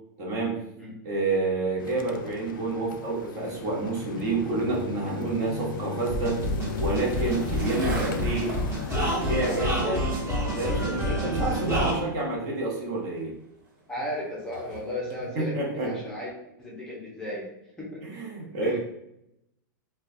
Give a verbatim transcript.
تمام. آه جايب أربعين جون وهو في أول في أسوأ موسم ليه، وكلنا كنا هنقول إنها صفقة فاسدة، ولكن ينفع إيه؟ مشجع مدريدي أصيل ولا إيه؟ عارف يا صاحبي والله، بس انا بسألك عشان عايز اديك ازاي.